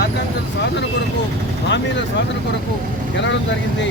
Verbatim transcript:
ఆకాంక్షల సాధన కొరకు హామీల సాధన కొరకు గెలవడం జరిగింది.